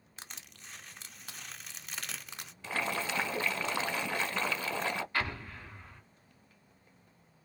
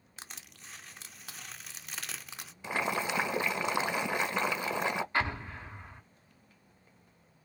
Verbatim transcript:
(no speech)